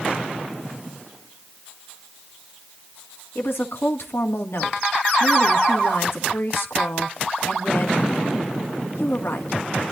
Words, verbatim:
It was a cold formal note, merely a few lines of hurried scrawl, and read, "You were right.